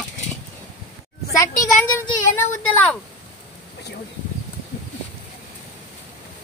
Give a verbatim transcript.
சட்டி காஞ்சிருச்சு, என்ன ஊத்தலாம்?